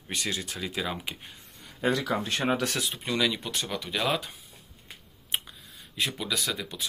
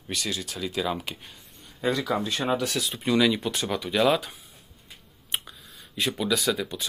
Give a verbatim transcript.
vysířit celý ty rámky. Jak říkám, když je na deset stupňů, není potřeba to dělat. Když je pod deset, je potřeba